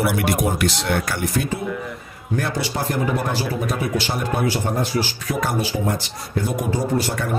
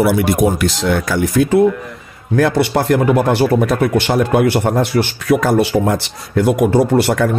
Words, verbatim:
αμυντικών της Καλυφίτου. Νέα προσπάθεια με τον Παπαζότο μετά το εικοσάλεπτο. Άγιος Αθανάσιος πιο καλό στο μάτς. Εδώ Κοντρόπουλος θα κάνει